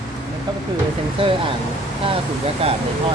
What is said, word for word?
นั่นก็คือเซ็นเซอร์อ่านค่าสุญญากาศในท่อ